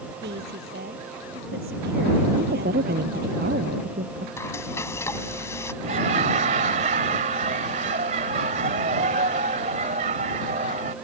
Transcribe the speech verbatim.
Easy say, keep it secure. I have a better way to get the air out if you if